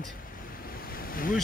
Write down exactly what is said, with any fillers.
Выше